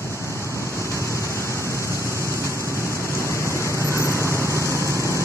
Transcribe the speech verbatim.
(no speech)